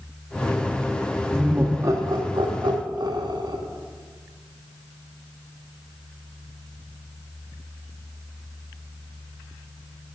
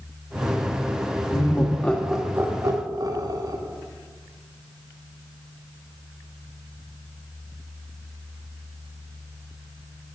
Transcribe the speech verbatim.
(no speech)